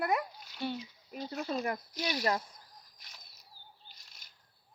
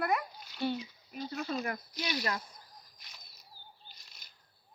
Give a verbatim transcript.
রসুন গাছ, পেঁয়াজ গাছ।